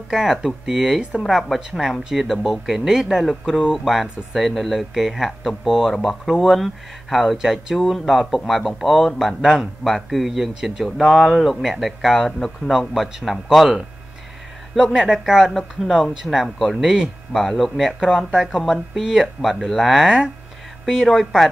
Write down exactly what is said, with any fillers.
cả tụ tiết xâm rạp bạch nam chia đầm bông kê nít đại lục cru bàn sơ xê nơi lời kê hạ tông pô rồi bọc luôn hở chạy chun đòi bọc mài bóng ôn bàn đăng bà cư dương trên chỗ đó lục nẹ đại cao nục nông bạch nam col lục nẹ đại cao nục nông chân nam col ni bà lục nẹ kron tay comment pia bà đờ lá pi rồi